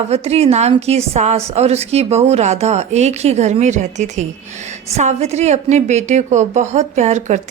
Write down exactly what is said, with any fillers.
सावित्री नाम की सास और उसकी बहू राधा एक ही घर में रहती थी। सावित्री अपने बेटे को बहुत प्यार करती